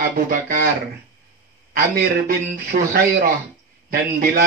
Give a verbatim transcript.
Abu Bakar, Amir bin Fuhairah, dan Bilal